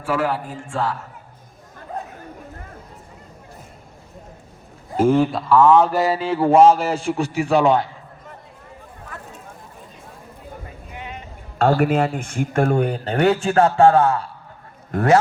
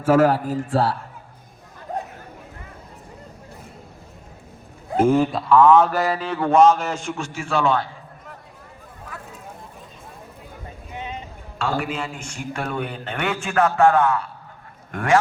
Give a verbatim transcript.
चालू अनिलचा एक आग आहे आणि एक वाघ आहे अशी कुस्ती चालू आहे. अग्नी आणि शीतल हे नवेची दातारा.